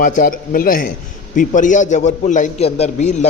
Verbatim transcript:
समाचार मिल रहे हैं। पिपरिया जबलपुर लाइन के अंदर भी